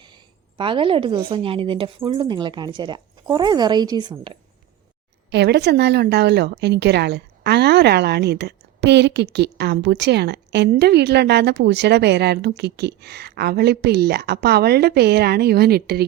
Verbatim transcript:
പകലൊരു ദിവസം ഞാനിതിൻ്റെ ഫുള്ളും നിങ്ങളെ കാണിച്ചു തരാം. കുറേ വെറൈറ്റീസ് ഉണ്ട്. എവിടെ ചെന്നാലും ഉണ്ടാവുമല്ലോ എനിക്കൊരാൾ, ആ ഒരാളാണ് ഇത്. പേര് കിക്കി, ആമ്പൂച്ചയാണ്. എൻ്റെ വീട്ടിലുണ്ടായിരുന്ന പൂച്ചയുടെ പേരായിരുന്നു കിക്കി. അവളിപ്പോൾ ഇല്ല, അപ്പോൾ അവളുടെ പേരാണ് ഇവൻ ഇട്ടിരിക്കുന്നത്.